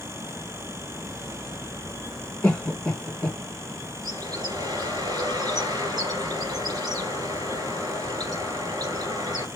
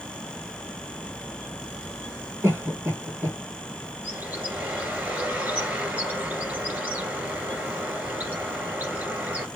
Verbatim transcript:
(no speech)